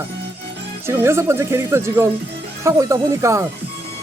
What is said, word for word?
지금 여섯 번째 캐릭터 지금 하고 있다 보니까